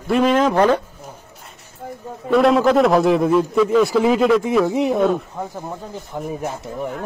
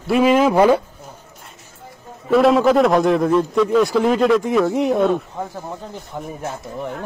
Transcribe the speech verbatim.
दुई महीना में फल्यो एउटामा कतिवटा फल्छ यो त यसको लिमिटेड यति हो कि अरु फल्छ मजाले फल्ने जात हो हैन